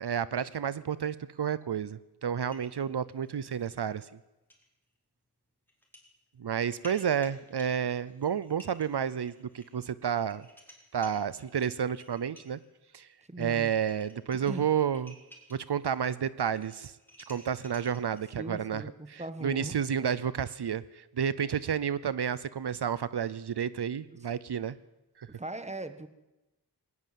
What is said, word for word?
É, a prática é mais importante do que qualquer coisa. Então, realmente, eu noto muito isso aí nessa área, assim. Mas, pois é, é bom, bom saber mais aí do que, que você tá, tá se interessando ultimamente, né? É, depois eu vou, vou te contar mais detalhes de como está sendo a jornada aqui sim, agora na, no iniciozinho da advocacia. De repente eu te animo também a você começar uma faculdade de Direito aí, vai que, né? Vai, é...